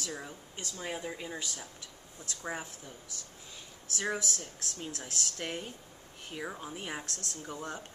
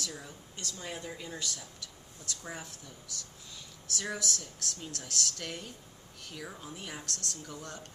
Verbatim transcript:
Zero is my other intercept. Let's graph those. Zero, six means I stay here on the axis and go up.